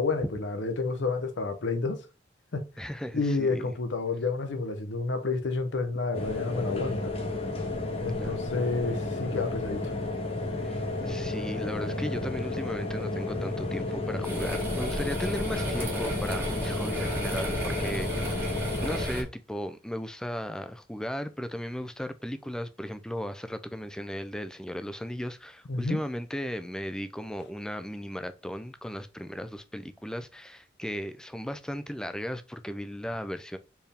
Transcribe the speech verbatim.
Bueno, pues la verdad yo tengo solamente hasta la Play dos y el Sí. computador ya una simulación de una PlayStation tres la verdad ya no me la aguanta. Entonces sí queda pesadito. Sí, la verdad es que yo también últimamente no tengo tanto tiempo para jugar. Me gustaría tener más tiempo para mis hobbies en general, porque, no sé, tipo, me gusta jugar, pero también me gusta ver películas. Por ejemplo, hace rato que mencioné el del Señor de los Anillos, Ujú. últimamente me di como una mini maratón con las primeras dos películas, que son bastante largas porque vi la versión